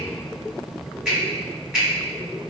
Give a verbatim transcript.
(no speech)